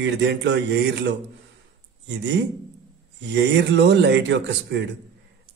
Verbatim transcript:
Speed దేంట్లో? ఎయిర్లో. ఇది ఎయిర్లో light యొక్క స్పీడ్.